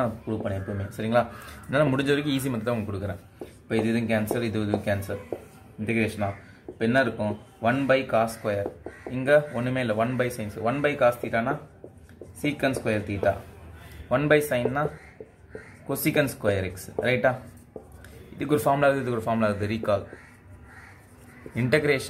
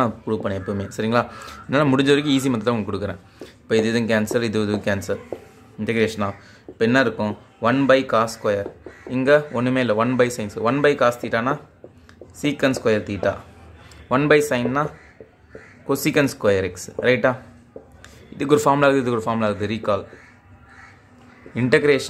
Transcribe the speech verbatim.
Prove பண்ணேன் எப்பவுமே சரிங்களா. அதனால் முடிஞ்ச வரைக்கும் ஈஸி மெத்தட் தான் உங்களுக்கு கொடுக்குறேன். இப்போ இது இதுவும் கேன்சல், இது இதுவும் கேன்சல், இன்டெகிரேஷனா இப்போ என்ன இருக்கும், ஒன் பை காஸ் ஸ்கொயர், இங்கே ஒன்றுமே இல்லை, one by science, one by cos தீட்டானா சீக்கன் square theta, one by சைன்னா கொசிகன் square X ரைட்டா. இதுக்கு ஒரு ஃபார்முலா இருக்குது, இதுக்கு ஒரு ஃபார்முலா இருக்குது, ரீகால். இன்டெகிரேஷன்